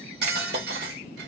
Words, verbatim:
(no speech)